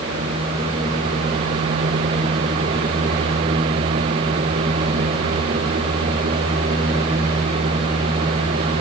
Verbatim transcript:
(no speech)